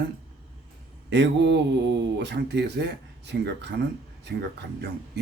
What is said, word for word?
에고 상태에서의 생각하는 생각 감정